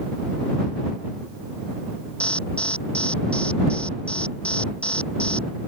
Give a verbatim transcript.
(no speech)